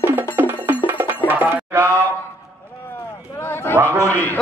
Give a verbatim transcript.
Wagholi